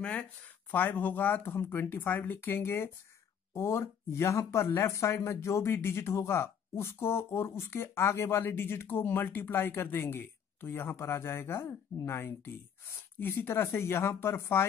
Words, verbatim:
में फाइव होगा तो हम ट्वेंटी फाइव लिखेंगे, और यहाँ पर लेफ्ट साइड में जो भी डिजिट होगा उसको और उसके आगे वाले डिजिट को मल्टीप्लाई कर देंगे तो यहाँ पर आ जाएगा नाइन्टी। इसी तरह से यहाँ पर फाइव